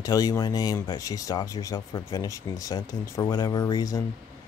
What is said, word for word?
Tell you my name, but she stops herself from finishing the sentence for whatever reason.